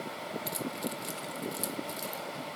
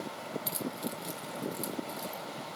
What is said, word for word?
(no speech)